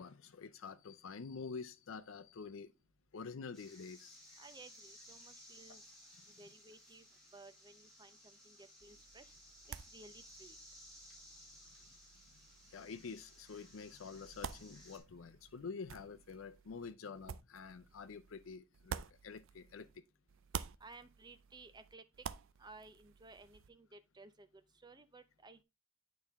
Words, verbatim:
one. So it's hard to find movies that are truly original these days. I agree. So much feels derivative, but when you find something that feels fresh, it's really treat. Yeah, it is. So it makes all the searching worthwhile. So do you have a favorite movie genre and are you pretty like, electric? electric? I am pretty eclectic. I enjoy anything that tells a good story, but I